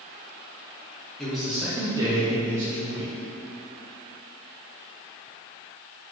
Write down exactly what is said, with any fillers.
It was the second day in Easter week.